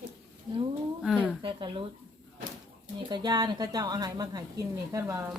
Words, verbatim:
รู้แต่แต่กระลุดนี่กระย่านเขาเจ้าอาหารมาหากินนี่กันว่า